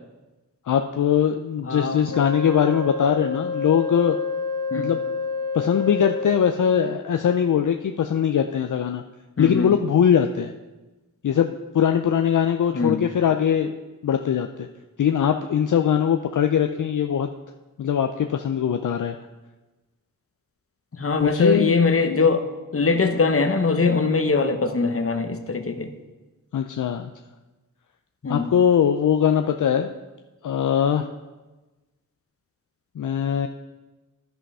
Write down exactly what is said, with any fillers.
आप जिस जिस हाँ। गाने के बारे में बता रहे हैं ना, लोग हुँ। मतलब पसंद भी करते हैं, वैसा ऐसा नहीं बोल रहे कि पसंद नहीं करते हैं ऐसा गाना, हुँ, लेकिन वो लोग हुँ। भूल जाते हैं। ये सब पुराने-पुराने गाने को छोड़ के फिर हुँ। आगे बढ़ते जाते हैं। लेकिन आप इन सब गानों को पकड़ के रखें, ये बहुत मतलब आपके पसंद को बता रहा है। हाँ, वैसे मुझे ये मेरे जो लेटेस्ट गाने हैं ना, मुझे उनमें ये वाले पसंद हैं गाने इस तरीके के। अच्छा, अच्छा। आपको हुँ। वो गाना पता है? अ मैं